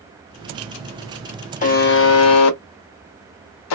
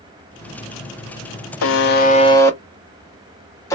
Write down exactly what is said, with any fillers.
(no speech)